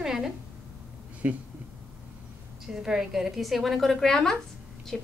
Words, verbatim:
Brandon. She's very good. If you say, want to go to Grandma's?